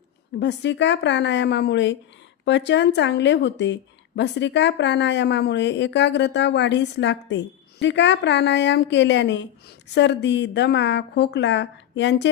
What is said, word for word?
भस्त्रिका प्राणायामामुळे पचन चांगले होते. भस्त्रिका प्राणायामामुळे एकाग्रता वाढीस लागते. भस्त्रिका प्राणायाम केल्याने सर्दी, दमा, खोकला यांचे